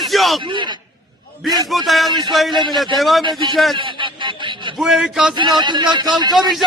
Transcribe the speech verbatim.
yok. Biz bu dayanışma eylemine devam edeceğiz. Bu enkazın altından kalkamayacağız.